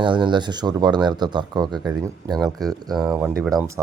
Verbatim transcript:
അതിനെല്ലാം ശേഷം ഒരുപാട് നേരത്തെ തർക്കമൊക്കെ കഴിഞ്ഞു. ഞങ്ങൾക്ക് വണ്ടി വിടാൻ